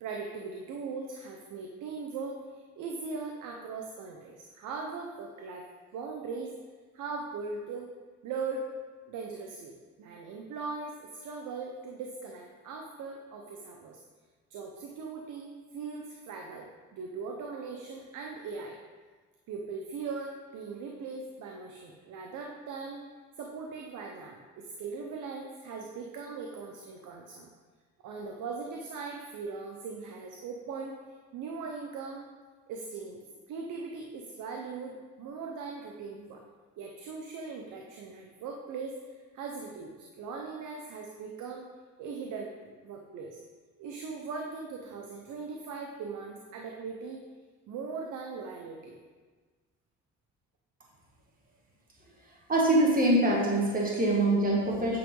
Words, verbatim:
Productivity tools have made teamwork easier across countries. However, work life boundaries have blurred, blurred dangerously. Many employees struggle to disconnect after office hours. Job security feels fragile due to automation and A I. People fear being replaced by machine rather than supported by them. Skill reliance has become a constant concern. On the positive side, freelancing has opened new income streams. Creativity is valued more than routine work. Yet social interaction at workplace has reduced. Loneliness has become a hidden workplace. Issue work in twenty twenty-five demands adaptability more than loyalty. I see the same pattern, especially among young professionals.